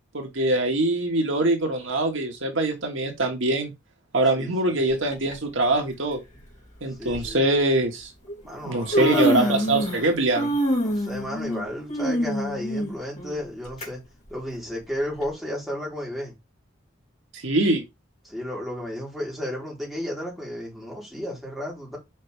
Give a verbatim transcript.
porque ahí Vilori y Coronado, que yo sepa, ellos también están bien ahora mismo porque ellos también tienen su trabajo y todo. Entonces, mano, no sé qué habrá pasado, ¿será que pelearon? No sé, mano, igual, sabes que ajá, ahí de influente, yo no sé. Lo que dice es que el José ya se habla con Ivén. Sí. Sí, lo, lo que me dijo fue, o sea, yo le pregunté que ella te hablas con Ivén. Dijo, no, sí, hace rato.